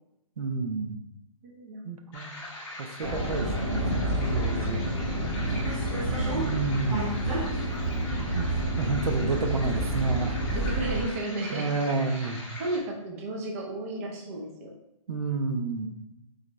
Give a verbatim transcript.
うん。なんか、さすが大好きですね。友人。ちょっと出てこないですね。出てこないですよね。ええ。とにかく行事が多いらしいんですよ。うん。